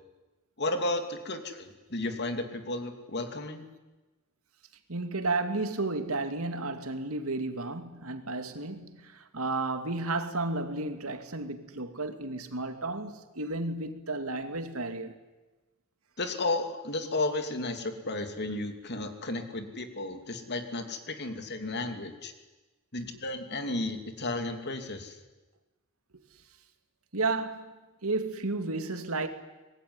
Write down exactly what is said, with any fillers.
What about the culture? Did you find the people welcoming? Incredibly so, Italian are generally very warm and passionate. Uh, we had some lovely interaction with local in small towns, even with the language barrier. That's all. That's always a nice surprise when you co- connect with people despite not speaking the same language. Did you learn any Italian phrases? Yeah, a few vases like